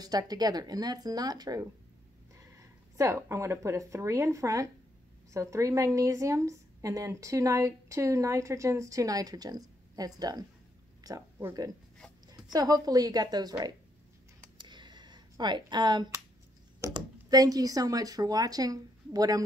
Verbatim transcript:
stuck together, and that's not true. So I'm going to put a three in front, so three magnesiums, and then two, ni two nitrogens, two nitrogens. That's done. So we're good. So hopefully you got those right. All right. Um, thank you so much for watching. What I'm